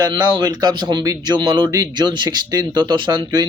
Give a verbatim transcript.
And now, welcome sa akong video maludi, June sixteenth, twenty twenty.